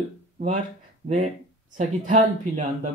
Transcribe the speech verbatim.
var ve sagital planda